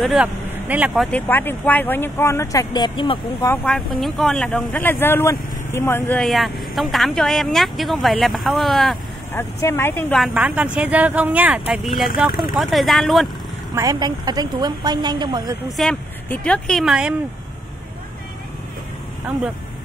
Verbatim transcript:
được. Nên là có thể quá trình quay có những con nó sạch đẹp, nhưng mà cũng có qua có những con là đồng rất là dơ luôn. Thì mọi người à, thông cảm cho em nhé, chứ không phải là báo à, à, xe máy Thanh Đoàn bán toàn xe dơ không nhá. Tại vì là do không có thời gian luôn, mà em tranh, tranh thủ em quay nhanh cho mọi người cùng xem. Thì trước khi mà em không được